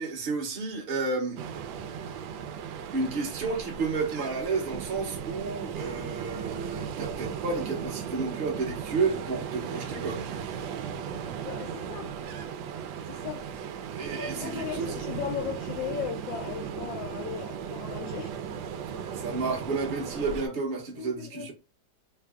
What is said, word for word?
Et c'est aussi, hem une question qui peut mettre mal à l'aise dans le sens où, heu, tu as peut-être pas les capacités non plus intellectuelles pour te projeter, quoi. Bah, c'est ça. C'est ça. Et et c'est quelque chose Je dois me retirer, heu, je dois je dois aller, heu, faire à manger. Ça marche, bon appétit, à bientôt, merci pour cette discussion.